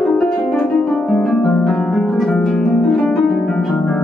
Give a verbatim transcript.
(no speech)